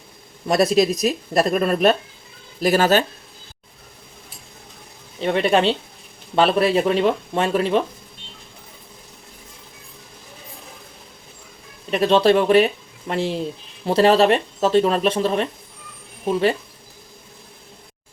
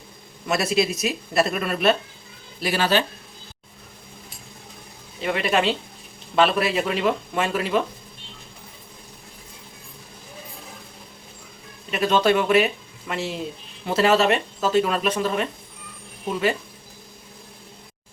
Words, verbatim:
ময়দা ছিটিয়ে দিচ্ছি যাতে করে ডোনাটগুলো লেগে না যায়। এভাবে এটাকে আমি ভালো করে ইয়ে করে নিব, ময়ান করে নিব। এটাকে যত এভাবে করে মানে মুথে নেওয়া যাবে ততই ডোনাটগুলো সুন্দর হবে, ফুলবে।